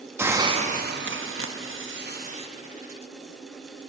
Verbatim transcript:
(no speech)